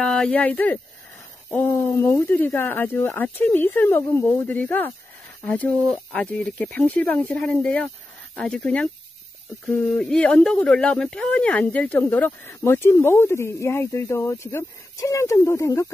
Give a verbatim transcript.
아, 이 아이들 어, 모우드리가 아주 아침에 이슬 먹은 모우드리가 아주 아주 이렇게 방실방실 하는데요. 아주 그냥 그 이 언덕으로 올라오면 편히 앉을 정도로 멋진 모우드리. 이 아이들도 지금 칠 년 정도 된 것 같아요.